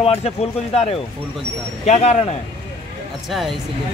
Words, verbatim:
Ward से फूल को जिता रहे हो? फूल को जिता रहे हो। क्या कारण है? अच्छा है इसीलिए।